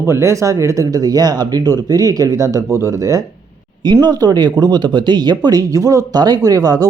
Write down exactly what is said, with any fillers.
ரொம்ப லேசாக எடுத்துக்கிட்டது ஏன் அப்படின்ற ஒரு பெரிய கேள்வி தான் தற்போது வருது. இன்னொருத்தருடைய குடும்பத்தை பற்றி எப்படி இவ்வளோ தரைக்குறைவாக